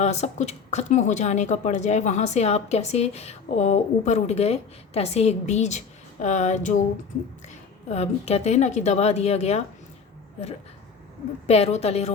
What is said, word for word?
सब कुछ ख़त्म हो जाने का पड़ जाए, वहाँ से आप कैसे ऊपर उठ गए, कैसे एक बीज जो कहते हैं ना कि दबा दिया गया पैरों तले